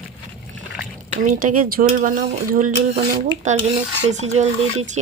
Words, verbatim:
আমি এটাকে ঝোল বানাবো, ঝোল ঝোল বানাবো, তার জন্য বেশি জল দিয়ে দিচ্ছি।